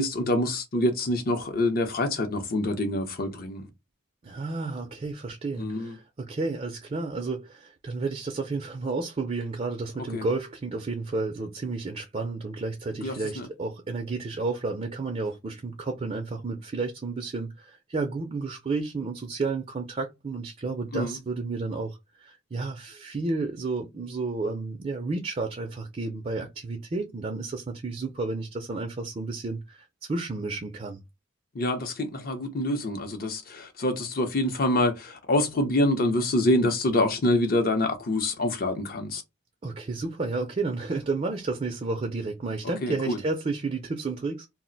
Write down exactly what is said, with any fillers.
ist und da musst du jetzt nicht noch in der Freizeit noch Wunderdinge vollbringen. Ah, okay, verstehe. Mhm. Okay, alles klar. Also, dann werde ich das auf jeden Fall mal ausprobieren. Gerade das mit dem Okay. Golf klingt auf jeden Fall so ziemlich entspannt und gleichzeitig Ja, es ist 'ne vielleicht auch energetisch aufladen, ne? Kann man ja auch bestimmt koppeln, einfach mit vielleicht so 'n bisschen, ja, guten Gesprächen und sozialen Kontakten. Und ich glaube, das Mhm. würde mir dann auch, ja, viel so so, ähm, ja, Recharge einfach geben bei Aktivitäten. Dann ist das natürlich super, wenn ich das dann einfach so 'n bisschen zwischenmischen kann. Ja, das klingt nach 'ner guten Lösung. Also, das solltest du auf jeden Fall mal ausprobieren und dann wirst du sehen, dass du da auch schnell wieder deine Akkus aufladen kannst. Okay, super. Ja, okay, dann dann mache ich das nächste Woche direkt mal. Ich danke Okay, dir recht cool. herzlich für die Tipps und Tricks.